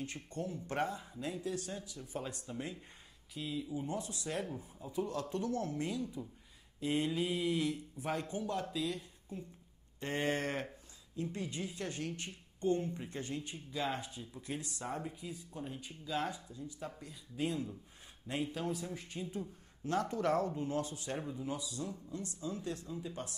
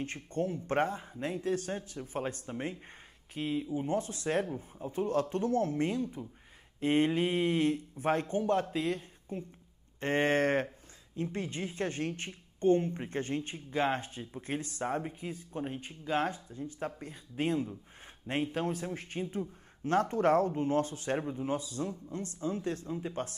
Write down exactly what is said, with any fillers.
a gente comprar, né? É interessante eu falar isso também, que o nosso cérebro, a todo, a todo momento, ele vai combater, com, é, impedir que a gente compre, que a gente gaste, porque ele sabe que quando a gente gasta, a gente está perdendo, né? Então, isso é um instinto natural do nosso cérebro, dos nossos ante, antepassados.